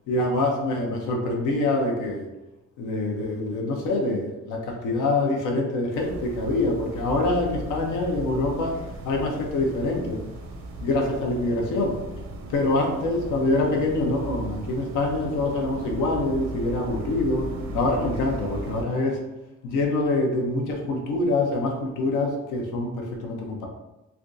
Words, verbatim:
Y además me, me sorprendía de que, de, de, de, no sé, de la cantidad diferente de gente que había, porque ahora en España y en Europa hay más gente diferente, gracias a la inmigración. Pero antes, cuando yo era pequeño, no, aquí en España todos éramos iguales y era aburrido. Ahora me encanta, porque ahora es lleno de, de muchas culturas, además culturas que son perfectamente compatibles.